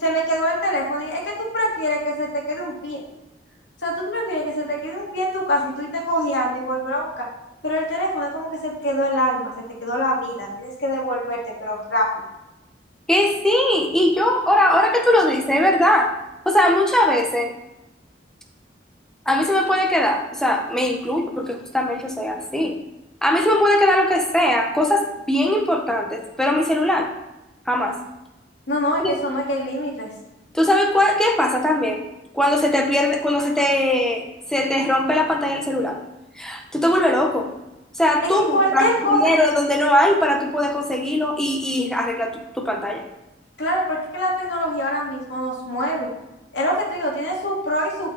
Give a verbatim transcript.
se me quedó el teléfono. Y es que tú prefieres que se te quede un pie. O sea, tú prefieres que se te quede un pie en tu casa y tú irte cojeando y volver a buscar. Pero el teléfono es como que se te quedó el alma, se te quedó la vida. Tienes que devolverte, pero rápido. Que sí, y yo, ahora, ahora que tú lo dices, es verdad. O sea, muchas veces a mí se me puede quedar, o sea, me incluyo porque justamente soy así. A mí se me puede quedar lo que sea, cosas bien importantes, pero mi celular, jamás. No, no, es que eso no es que hay límites. ¿Tú sabes cuál, qué pasa también? Cuando se te pierde, cuando se te, se te rompe la pantalla del celular. Tú te vuelves loco. O sea, tú buscas dinero donde no hay para tú poder conseguirlo y, y arreglar tu, tu pantalla. Claro, porque es que la tecnología ahora mismo nos mueve. Es lo que te digo, tiene su pro y su